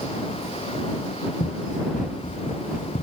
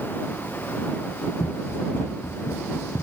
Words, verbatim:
(no speech)